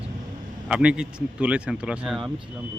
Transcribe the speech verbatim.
আপনি কি তুলেছেন? তোলার সময়? হ্যাঁ, আমি ছিলাম।